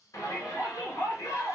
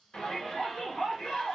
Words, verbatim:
(no speech)